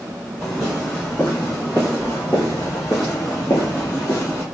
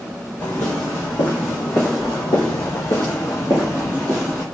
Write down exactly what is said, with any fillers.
(no speech)